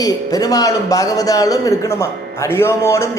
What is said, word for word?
பெருமாளும் பாகவதாலும் இருக்கணுமா, அடியோமோடும்